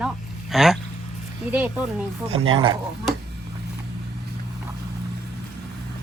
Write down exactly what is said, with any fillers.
เนาะฮะนี่ได้ต้นนี่พวกอันยังล่ะ